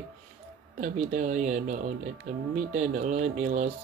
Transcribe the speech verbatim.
Tapi tayo yan, no, let the meet and all in